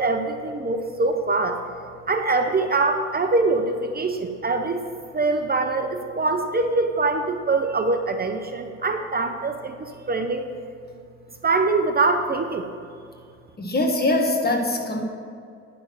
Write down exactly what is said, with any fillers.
Everything moves so fast, and every app, every notification, every sale banner is constantly trying to pull our attention and tempt us into spending, spending without thinking. Yes, yes, that's com-